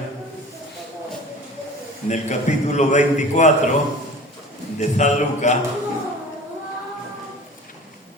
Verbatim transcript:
En el capítulo veinticuatro de San Lucas,